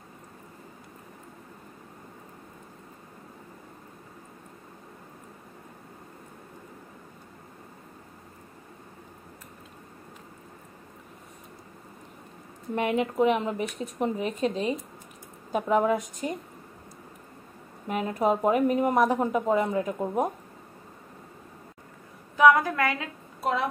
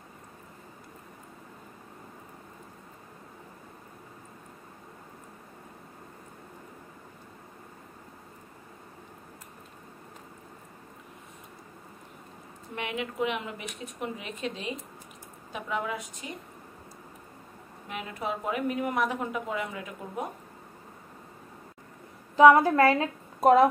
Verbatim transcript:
Marinate করে আমরা বেশ কিছুক্ষণ রেখে দেই, তারপর আবার আসছি। ম্যারিনেট হওয়ার পরে মিনিমাম আধা ঘন্টা পরে আমরা এটা করব। তো আমাদের ম্যারিনেট করা